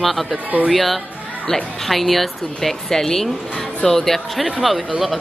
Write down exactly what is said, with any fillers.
one of the Korea like pioneers to bag selling. So they're trying to come up with a lot of